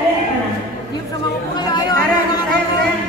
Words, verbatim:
Diam sama aku kayak ayo.